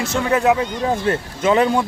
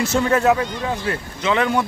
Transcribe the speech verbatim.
তিনশো মিটার যাবে, ঘুরে আসবে জলের মধ্যে।